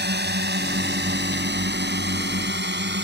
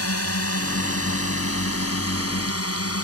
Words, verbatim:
(no speech)